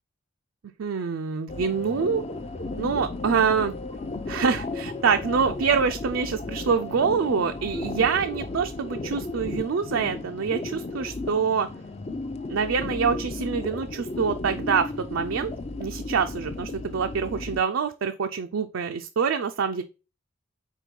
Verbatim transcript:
Хм, вину? Ну, а, так, ну, первое, что мне щас пришло в голову, и я не то чтобы чувствую вину за это, но я чувствую, что, наверно, я очень сильную вину чувствовала тогда, в тот момент, не сейчас уже, потому что это было, во-первых, очень давно, во-вторых, очень глупая история, на самом деле.